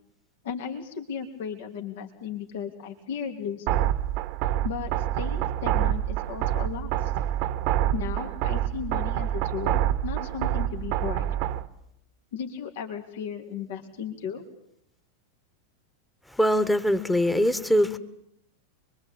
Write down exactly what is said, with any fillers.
And I used to be afraid of investing because I feared losing. But staying stagnant is also a loss. Now I see money as a tool, not something to be hoarded. Did you ever fear investing too? Well, definitely. I used to